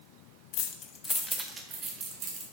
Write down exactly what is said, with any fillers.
(no speech)